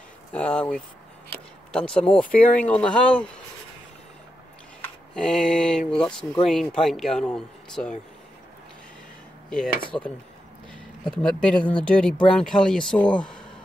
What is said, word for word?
Uh, we've done some more fairing on the hull, and we've got some green paint going on. So yeah, it's looking looking a bit better than the dirty brown colour you saw